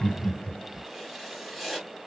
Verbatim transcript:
Mhm.